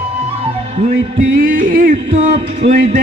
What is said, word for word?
ওই তীর্থ ওই